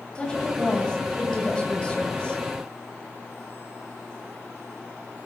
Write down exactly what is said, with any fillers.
Touch the gloves into those restraints.